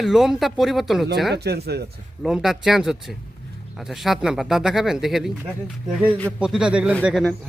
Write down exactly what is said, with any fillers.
লোমটা পরিবর্তন হচ্ছে না, চেঞ্জ হয়ে যাচ্ছে, লোমটা চেঞ্জ হচ্ছে। আচ্ছা সাত নাম্বার দাঁত দেখাবেন, দেখে দিই, দেখে প্রতিটা দেখলেন, দেখে নেন।